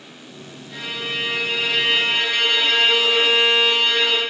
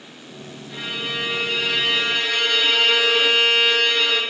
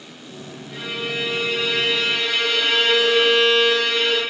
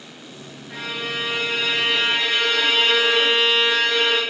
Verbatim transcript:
(no speech)